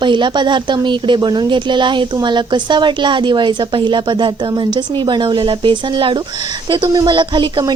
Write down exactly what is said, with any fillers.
पहिला पदार्थ मी इकडे बनवून घेतलेला आहे। तुम्हाला कसा वाटला हा दिवाळीचा पहिला पदार्थ म्हणजेच मी बनवलेला बेसन लाडू ते तुम्ही मला खाली कमेंट